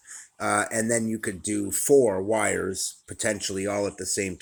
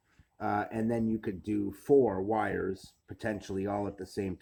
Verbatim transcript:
Uh, and then you could do four wires potentially all at the same